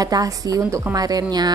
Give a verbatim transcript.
Batasi untuk kemarinnya